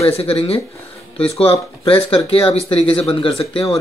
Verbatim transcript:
ऐसे करेंगे तो इसको आप प्रेस करके आप इस तरीके से बंद कर सकते हैं और